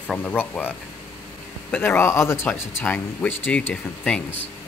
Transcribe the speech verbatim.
from the rockwork. But there are other types of tang which do different things.